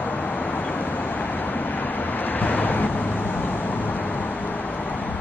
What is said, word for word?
(no speech)